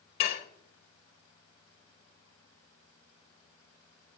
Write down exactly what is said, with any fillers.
(no speech)